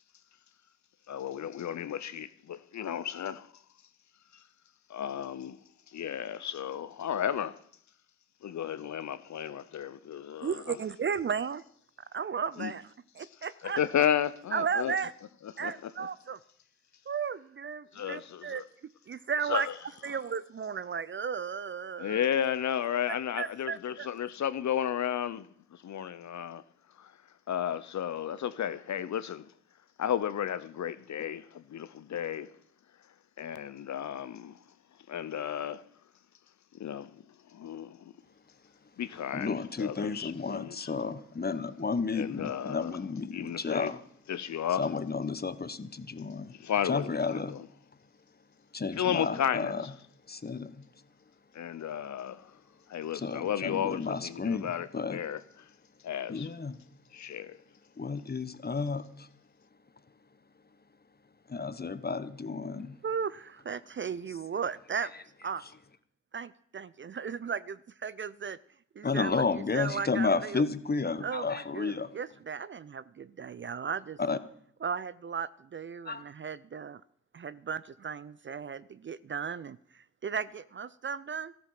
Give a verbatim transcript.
Uh, well, we don't we don't need much heat, but you know what I'm saying. Um, yeah. So all right, I'm gonna, I'm gonna go ahead and land my plane right there You because singing good, man. I love that. I love uh, that. That's awesome. Woo, dude, so, that's so, good. You sound so, like I feel this morning, like uh. yeah, I know, right? I know. I, there's there's some- there's something going around this morning. Uh, uh, so that's okay. Hey, listen. I hope everybody has a great day, a beautiful day, and um, and uh, you know, mm, be I'm kind doing to two things at others, once. and So I'm in one and meeting and uh, I'm in a meeting even with if they y'all. piss you So I'm off, waiting on this other person to join. I'm find a way trying to to be figure out kind how to to them. change Kill them with my kindness. uh settings. And uh, hey, listen, I So I'm love you trying to all. get There's my nothing you can do about screen. it. The But bear has yeah, shared. what is up? How's everybody doing? Whew, I tell you what, that was awesome. Thank, thank you. like, I- like I said, you I don't sound like know. I'm you sound guessing you like talking I about feel. physically or, Oh or my for goodness, real. yesterday I didn't have a good day, y'all. I just, I, well, I had a lot to do and I had uh, had a bunch of things I had to get done. And did I get most of them done?